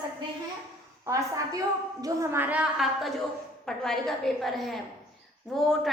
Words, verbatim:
सकते हैं। और साथियों जो हमारा आपका जो पटवारी का पेपर है वो